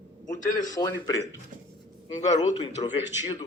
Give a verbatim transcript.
O telefone preto. Um garoto introvertido